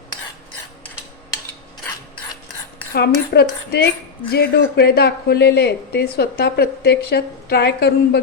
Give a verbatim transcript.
आम्ही प्रत्येक जे ढोकळे दाखवलेले आहेत ते स्वतः प्रत्यक्षात ट्राय करून बघ